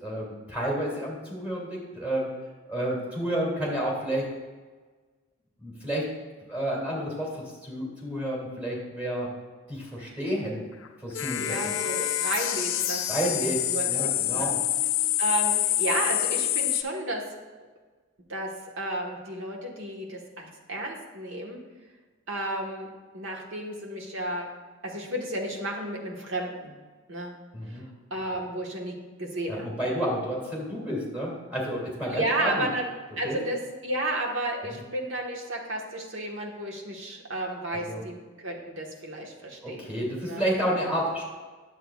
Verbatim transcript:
Ähm, teilweise am Zuhören liegt. Äh, äh, Zuhören kann ja auch vielleicht vielleicht, äh, 'n anderes Wort fürs Zu Zuhören vielleicht wäre dich verstehen Ja, versuchen. so reinlesen, dass du Reinlesen, ja, das genau. was ähm, ja, also, ich finde schon, dass dass, ähm, die Leute, die das als ernst nehmen, ähm, nachdem sie mich ja also, ich würde es ja nicht machen mit 'nem Fremden, ne, Mhm. ähm, wo ich noch nie gesehen Ja, habe. wobei du aber trotzdem du bist, ne? Also, jetzt mal ganz Ja, aber ehrlich, dann also, okay? das ja, aber ich bin da nicht sarkastisch zu jemand, wo ich nicht, ähm, weiß, Also die könnten das vielleicht verstehen, Okay, das ist ne? vielleicht auch 'ne Art